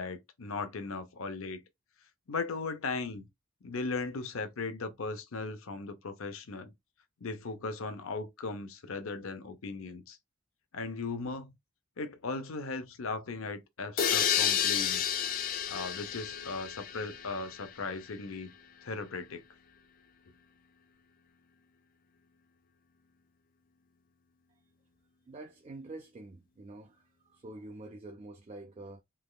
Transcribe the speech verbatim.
that not enough or late. But over time, they learn to separate the personal from the professional. They focus on outcomes rather than opinions. And humor, it also helps laughing at abstract complaints, uh, which is uh, surpri- uh, surprisingly therapeutic. That's interesting, you know. So humor is almost like a